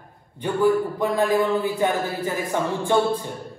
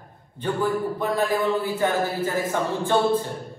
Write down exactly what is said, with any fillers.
જો કોઈ ઉપરના લેવલનો વિચાર તો વિચાર એક સમૂહ ચૌદ છે